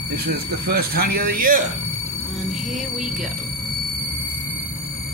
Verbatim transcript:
This is the first honey of the year. And here we go.